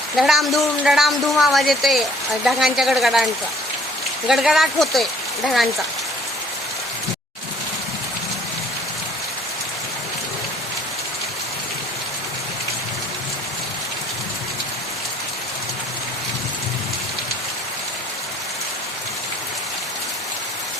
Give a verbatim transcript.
धडामधूम धडामधूम आवाज येतोय ढगांच्या गडगडांचा, गडगडाट होतोय ढगांचा.